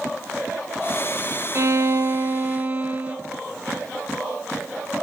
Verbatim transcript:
(no speech)